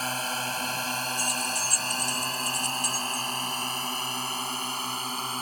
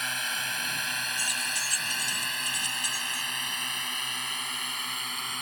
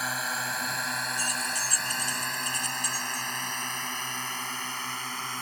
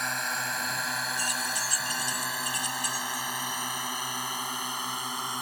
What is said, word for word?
(no speech)